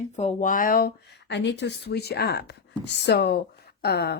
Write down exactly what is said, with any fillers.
for a while. I need to switch up. So uh